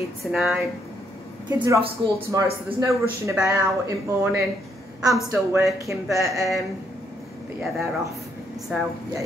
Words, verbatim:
Tonight. Kids are off school tomorrow, so there's no rushing about in the morning. I'm still working, but um, but yeah, they're off. So yeah.